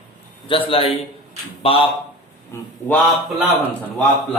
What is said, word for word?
जसलाई बाप वाप्ला भन्छन्, वाप्ला